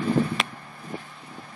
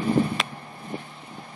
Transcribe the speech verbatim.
(no speech)